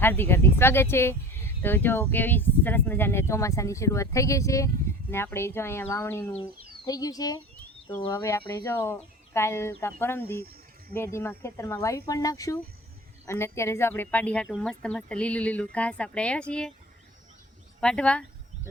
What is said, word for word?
હાર્દિક હાર્દિક સ્વાગત છે। તો જો કેવી સરસ મજાની ચોમાસાની શરૂઆત થઈ ગઈ છે ને આપણે જો અહીંયા વાવણીનું થઈ ગયું છે। તો હવે આપણે જો કાલ કા પરમદી બે દીમાં ખેતરમાં વાવી પણ નાખશું અને અત્યારે જો આપણે પાડી હાટું મસ્ત મસ્ત લીલું લીલું ઘાસ આપણે આવ્યા છીએ વાઢવા। તો